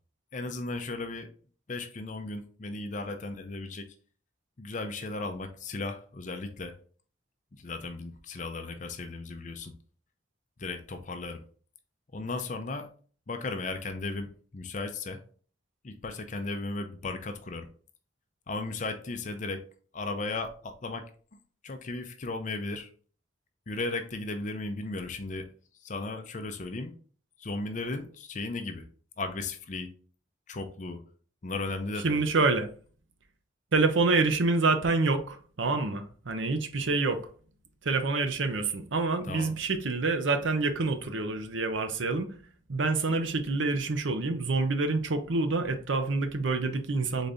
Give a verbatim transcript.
En azından şöyle bir beş gün on gün beni idare eden edebilecek güzel bir şeyler almak. Silah özellikle. Zaten bizim silahları ne kadar sevdiğimizi biliyorsun. Direkt toparlarım. Ondan sonra bakarım eğer kendi evim müsaitse. İlk başta kendi evime bir barikat kurarım. Ama müsait değilse direkt arabaya atlamak çok iyi bir fikir olmayabilir. Yürüyerek de gidebilir miyim bilmiyorum. Şimdi sana şöyle söyleyeyim. Zombilerin şeyi ne gibi? Agresifliği, çokluğu. Bunlar önemli de. Şimdi şöyle. Telefona erişimin zaten yok. Tamam mı? Hani hiçbir şey yok. Telefona erişemiyorsun. Ama tamam. Biz bir şekilde zaten yakın oturuyoruz diye varsayalım. Ben sana bir şekilde erişmiş olayım. Zombilerin çokluğu da etrafındaki bölgedeki insan